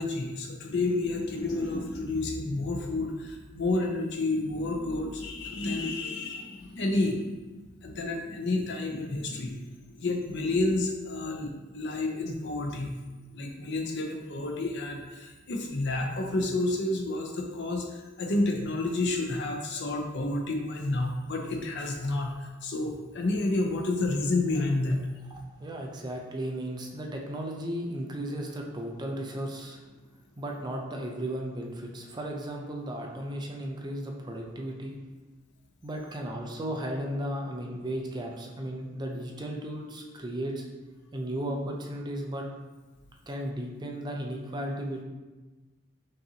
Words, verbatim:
Technology. So today we are capable of producing more food, more energy, more goods than any than at any time in history. Yet millions uh, live in poverty. Like millions live in poverty, and if lack of resources was the cause, I think technology should have solved poverty by now, but it has not. So, any idea what is the reason behind that? Yeah, exactly. Means the technology increases the total resource, but not the everyone benefits. For example, the automation increase the productivity, but can also hide in the I mean wage gaps. I mean the digital tools creates a new opportunities, but can deepen the inequality